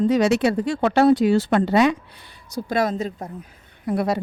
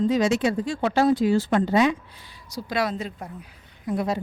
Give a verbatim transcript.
வந்து விதைக்கிறதுக்கு கொட்டாங்குச்சி யூஸ் பண்ணுறேன். சூப்பராக வந்திருக்கு பாருங்கள். அங்கே பாருங்கள்.